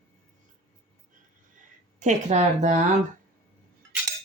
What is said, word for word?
Tekrardan